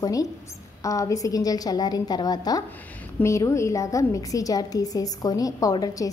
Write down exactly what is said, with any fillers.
కొని అవిసె గింజలు చల్లారిన తర్వాత మీరు ఇలాగా మిక్సీ జార్ తీసేసుకొని పౌడర్ చేసి